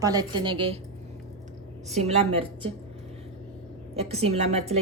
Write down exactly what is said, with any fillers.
ਆਪਾਂ ਲੈਤੇ ਨੇਗੇ ਸ਼ਿਮਲਾ ਮਿਰਚ, ਇੱਕ ਸ਼ਿਮਲਾ ਮਿਰਚ